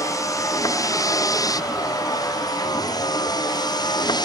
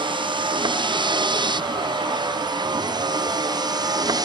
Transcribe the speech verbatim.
(no speech)